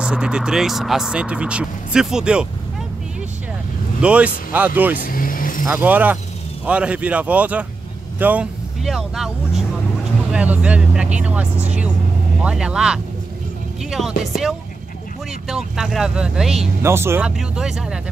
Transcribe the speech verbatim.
setenta e três a cento e vinte e um. Se fudeu. É bicha. dois a dois. Agora, hora reviravolta. Então... Filhão, na última, no último duelo Gummy, pra quem não assistiu, olha lá. O que aconteceu? O bonitão que tá gravando aí... Não sou eu. Abriu dois a zero.